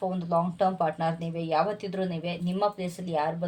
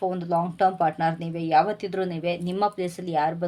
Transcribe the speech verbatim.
ಒಂದು long term partner ನೀವೇ, ಯಾವತ್ತಿದ್ರೂ ನೀವೇ ನಿಮ್ಮ ಪ್ಲೇಸಲ್ಲಿ ಯಾರು